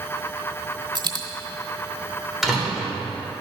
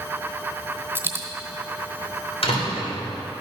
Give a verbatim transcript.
(no speech)